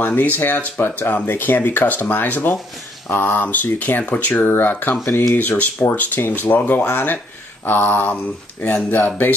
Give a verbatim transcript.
on these hats, but um, they can be customizable. Um, so you can put your uh, company's or sports team's logo on it. Um, and uh, basically